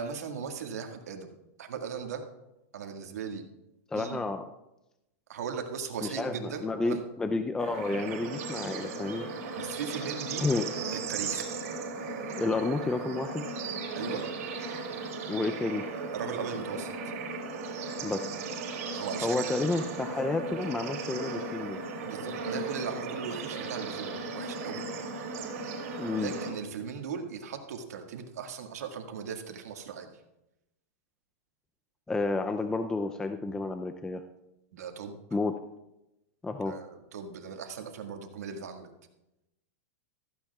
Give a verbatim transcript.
مثلا ممثل زي احمد ادم. احمد ادم ده انا بالنسبه لي مين؟ صراحة هقول لك بص، هو مش سيء عارف، ما, ما, جدا. بي... ما بيجي اه يعني ما بيجيش معايا، فاهمني؟ بس في في هندي للتاريخ. القرموطي رقم واحد، ايوه، وايه تاني؟ الرجل الابيض المتوسط. بس هو مش هو حاجه تقريبا تانية. في حياته ما عملش غير الاتنين دول. بالظبط، ده كل اللي عمله كله وحش، بتاع اللي فوق وحش قوي. امم لكن الفيلمين دول يتحطوا في ترتيبة أحسن عشر أفلام كوميدية في تاريخ مصر عادي. آه عندك برضو صعيدي في الجامعة الأمريكية، ده توب. موت. اهو. ده توب، ده من أحسن الأفلام برضه الكوميديا اللي اتعملت.